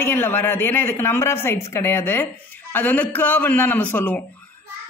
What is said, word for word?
பாலிகன்ல வராது. ஏன்னா இதுக்கு நம்பர் ஆஃப் சைட்ஸ் கிடையாது. அது வந்து கர்வ்னு தான் நம்ம சொல்லுவோம்.